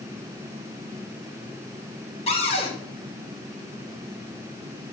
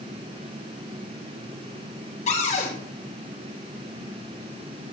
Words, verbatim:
(no speech)